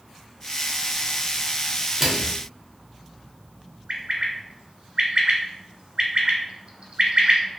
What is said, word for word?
(no speech)